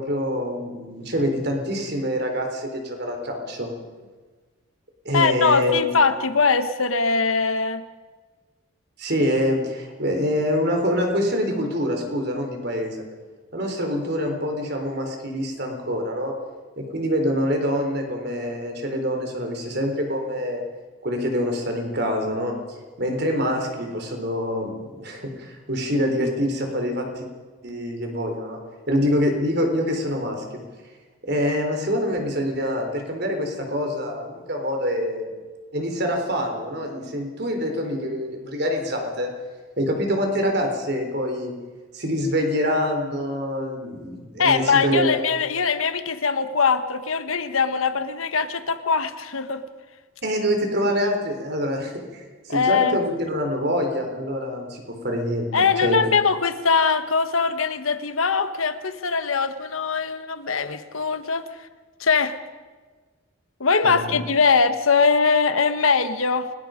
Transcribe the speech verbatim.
Proprio, cioè, vedi tantissime ragazze che giocano a calcio. Eh no, sì, E infatti può essere... sì, è, è una, una questione di cultura, scusa, non di paese. La nostra cultura è un po', diciamo, maschilista ancora, no? E quindi vedono le donne come, cioè le donne sono viste sempre come quelle che devono stare in casa, no? Mentre i maschi possono uscire a divertirsi a fare i fatti che vogliono, no? E lo dico, che, dico io che sono maschio. Eh, ma secondo me bisogna, per cambiare questa cosa, l'unica modo è iniziare a farlo, no? Se tu e le tue amiche organizzate, hai capito quante ragazze poi si risveglieranno e Eh, si ma io e le mie, toglieranno. io e le mie amiche siamo quattro, che organizziamo una partita di calcetto a quattro. E dovete trovare altre. Allora, se già le tue Eh... amiche non hanno voglia, allora non si può fare niente. Eh, non Cioè, abbiamo questa cosa organizzativa. Ah, ok, a quest'ora alle otto. No, eh, vabbè, mi scuso. Cioè, voi maschi è eh, diverso, è, è meglio.